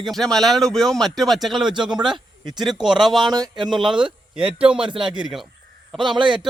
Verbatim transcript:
പക്ഷേ മലാലയുടെ ഉപയോഗം മറ്റ് പച്ചക്കറികൾ വെച്ച് നോക്കുമ്പോൾ ഇച്ചിരി കുറവാണ് എന്നുള്ളത് ഏറ്റവും മനസ്സിലാക്കിയിരിക്കണം. അപ്പോൾ നമ്മൾ ഏറ്റവും